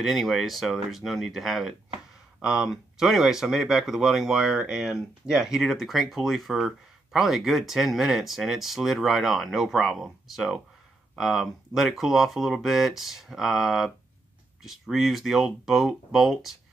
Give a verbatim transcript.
anyways, so there's no need to have it. Um, so anyway, so I made it back with the welding wire, and yeah, heated up the crank pulley for probably a good ten minutes, and it slid right on, no problem. So um, let it cool off a little bit, uh, just reused the old bolt, bolt